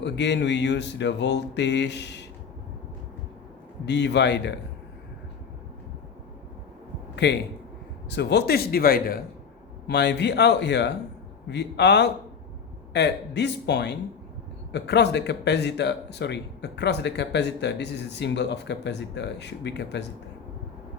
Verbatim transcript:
Again, we use the voltage divider. Okay, so voltage divider, my V out here, V out at this point across the capacitor, sorry, across the capacitor, this is a symbol of capacitor, it should be capacitor.